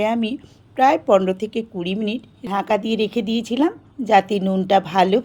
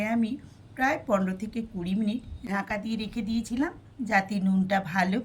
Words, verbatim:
আমি প্রায় পনেরো থেকে কুড়ি মিনিট ঢাকা দিয়ে রেখে দিয়েছিলাম যাতে নুনটা ভালো